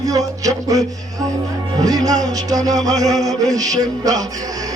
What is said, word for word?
Lina stana mara beshenda